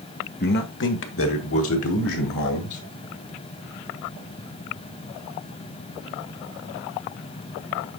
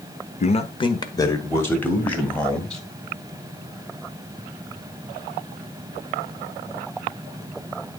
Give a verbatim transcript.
Do not think that it was a delusion, Holmes.